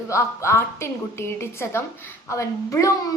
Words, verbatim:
ആട്ടിൻകുട്ടി ഇടിച്ചതും അവൻ ബ്ലും